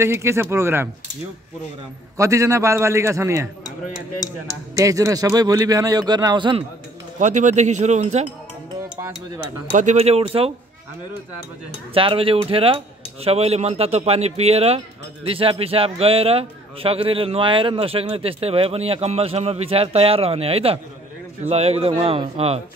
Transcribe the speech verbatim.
के छ प्रोग्राम यो प्रोग्राम कति जना बालबालिका छन् यहाँ हाम्रो यहाँ तेइस जना तेइस जना सबै भोलि बिहान योग गर्न आउँछन् कति बजे देखि सुरु हुन्छ हाम्रो पाँच बजे बाट कति बजे उठ्छौ हामीहरु चार बजे चार बजे उठेर सबैले मनतातो पानी पिएर दिशा पिसाब गएर सक्नेले नुहाएर नसक्ने त्यस्तै भए पनि यहाँ कम्बलसम्म बिछाएर तयार रहने है त ल एकदम अ